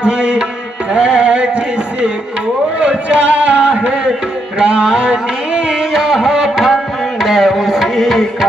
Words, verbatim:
है जिसको चाहे रानी यह फंद उसी का।